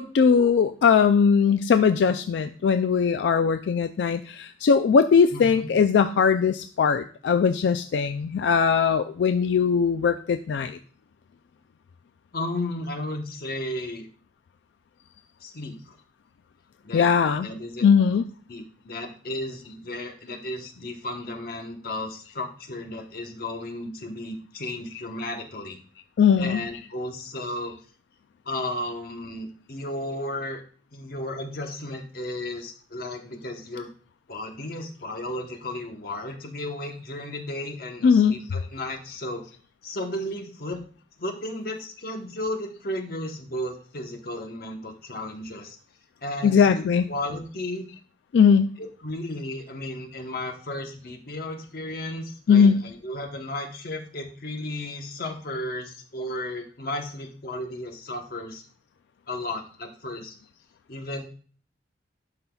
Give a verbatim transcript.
to um, some adjustment when we are working at night. So, what do you think is the hardest part of adjusting uh, when you worked at night? Um, I would say sleep. That Yeah. that is it. Mm-hmm. Sleep. That is very that is the fundamental structure that is going to be changed dramatically. Mm-hmm. And also um your your adjustment is like because your body is biologically wired to be awake during the day and asleep Mm-hmm. at night, so suddenly flip flipping that schedule, it triggers both physical and mental challenges. And sleep Exactly. quality, Mm-hmm. it really, I mean, in my first B P O experience, I, Mm-hmm. I do have a night shift. It really suffers, or my sleep quality has suffers a lot at first. Even